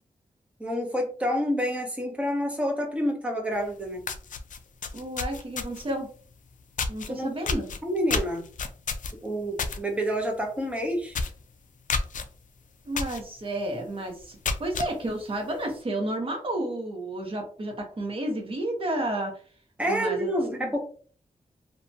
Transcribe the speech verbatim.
Não foi tão bem assim pra nossa outra prima que tava grávida, né? Ué, o que que aconteceu? Não tô sabendo. A menina, o bebê dela já tá com um mês. Mas, é, mas, pois é, que eu saiba, nasceu normal, ou já, já tá com um mês de vida. É, Mas, não, é por...